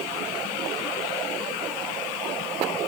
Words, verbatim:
(no speech)